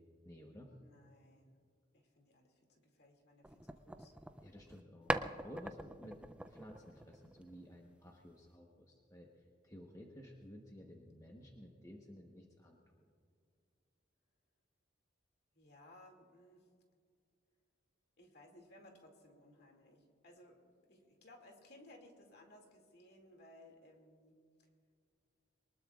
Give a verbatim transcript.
Ne, oder? Nein, ich finde die alle viel zu gefährlich, die waren ja viel zu groß. Ja, das stimmt auch. Oder was mit Pflanzen fressen, so wie ein Brachiosaurus. Weil theoretisch würden sie ja den Menschen in dem Sinne nichts antun. Ja, mm, ich weiß nicht, wäre mir trotzdem unheimlich. Also ich, ich glaube, als Kind hätte ich das anders gesehen, weil ähm,